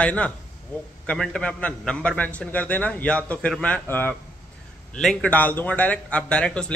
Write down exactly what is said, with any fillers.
है ना वो कमेंट में अपना नंबर मेंशन कर देना, या तो फिर मैं लिंक डाल दूंगा डायरेक्ट, आप डायरेक्ट उस